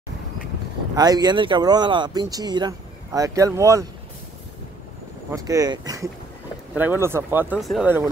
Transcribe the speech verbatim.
Ahí viene el cabrón a la pinche ira, a aquel mall. Porque traigo los zapatos, mira,